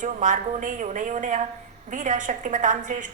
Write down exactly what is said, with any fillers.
जो मार्गो ने योनयो नयः वीर शक्तिमतां श्रेष्ठ